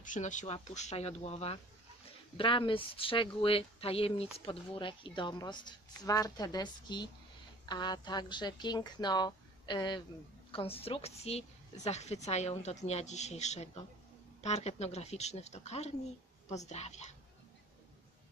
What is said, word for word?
przynosiła Puszcza Jodłowa. Bramy, strzegły tajemnic podwórek i domostw, zwarte deski, a także piękno y, konstrukcji zachwycają do dnia dzisiejszego. Park etnograficzny w Tokarni pozdrawia.